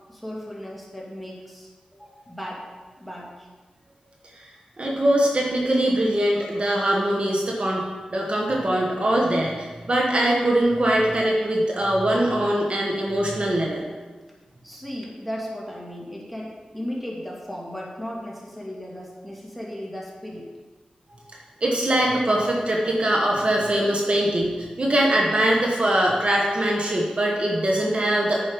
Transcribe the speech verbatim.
soulfulness that makes bad bad. It was technically brilliant, the harmonies, the, con- the counterpoint, all there, but I couldn't quite connect with uh, one on an emotional level. See, that's what I mean. It can imitate the form, but not necessarily the necessarily the spirit. It's like a perfect replica of a famous painting. You can admire the uh, craftsmanship, but it doesn't have the